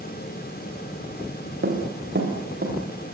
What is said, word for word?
(no speech)